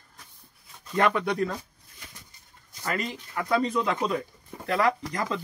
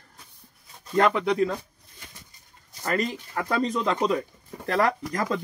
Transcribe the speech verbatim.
या पद्धतीनं, आणि आता मी जो दाखवतोय त्याला ह्या पद्धतीने